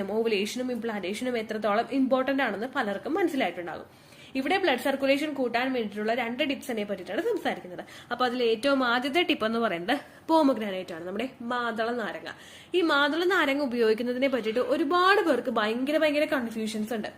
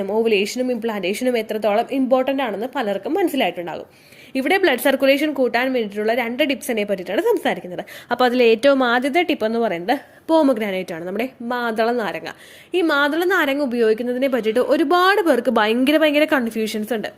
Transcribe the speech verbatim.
ഓവുലേഷനും ഇംപ്ലാന്റേഷനും എത്രത്തോളം ഇമ്പോർട്ടന്റ് ആണെന്ന് പലർക്കും മനസ്സിലായിട്ടുണ്ടാകും. ഇവിടെ ബ്ലഡ് സർക്കുലേഷൻ കൂട്ടാൻ വേണ്ടിയിട്ടുള്ള രണ്ട് ടിപ്സിനെ പറ്റിയിട്ടാണ് സംസാരിക്കുന്നത്. അപ്പോൾ അതിൽ ഏറ്റവും ആദ്യത്തെ ടിപ്പ് എന്ന് പറയുന്നത് പോമഗ്രാനൈറ്റ് ആണ്, നമ്മുടെ മാതള നാരങ്ങ. ഈ മാതള നാരങ്ങ ഉപയോഗിക്കുന്നതിനെ പറ്റിയിട്ട് ഒരുപാട് പേർക്ക് ഭയങ്കര ഭയങ്കര കൺഫ്യൂഷൻസ് ഉണ്ട്.